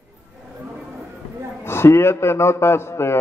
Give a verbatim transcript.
Siete notas de